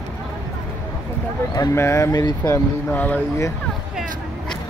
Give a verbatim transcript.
और मैं मेरी फैमिली नाल आई है।